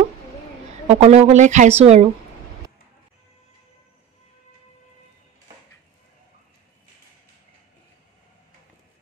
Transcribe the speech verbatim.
অকলে অকলে খাইছোঁ আৰু